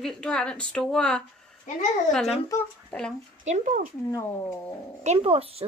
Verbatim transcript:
Vildt, du har den store den hedder ballon. Dimbo. Ballon. Dimbo. Nå. Dimbo.